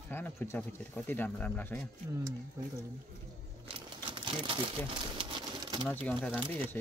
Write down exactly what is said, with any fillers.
खाना फुच्चा फुच्चेर कति राम्रो राम्रो लाग्छ क्या। के के के नजिक आउँदा राम्रै रहेछ।